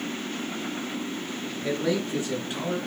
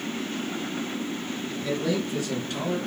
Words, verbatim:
A lake is a taller